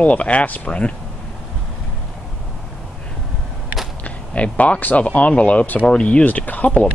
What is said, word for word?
of aspirin, a box of envelopes. I've already used a couple of